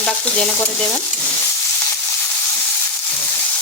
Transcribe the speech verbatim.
একটু জেনে করে দেবেন।